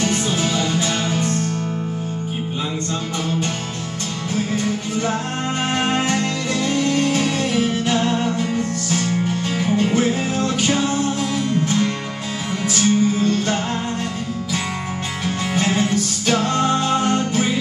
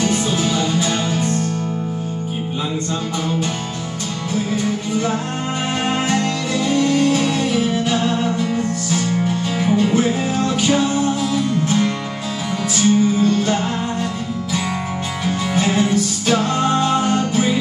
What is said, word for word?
Unser Herz gibt langsam auf. With light in us, we'll come to life and start.